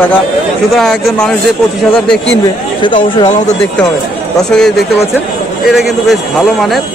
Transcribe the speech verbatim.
টাকা। সুতরাং একজন মানুষ যে পঁচিশ হাজার দিয়ে কিনবে সেটা অবশ্যই ভালো মতো দেখতে হবে। দর্শক দেখতে পাচ্ছেন এটা কিন্তু বেশ ভালো মানের